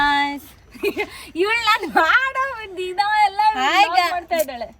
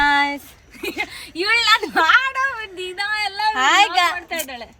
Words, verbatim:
ಇವಳನ್ನ ನಾಡ ಎಲ್ಲ ಹಾಯ್ ಮಾಡ್ತಾ ಇದ್ದಾಳೆ.